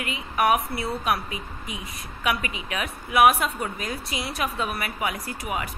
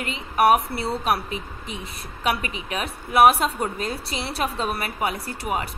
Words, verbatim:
of new competition, competitors, loss of goodwill, change of government policy towards